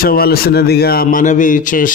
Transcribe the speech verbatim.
చేయవలసినదిగా మనవి చేస్తున్నాను.